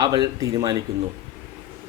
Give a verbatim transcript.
അവൾ തീരുമാനിക്കുന്നു.